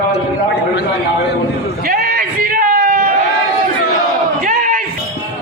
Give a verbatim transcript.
Jai Sriram.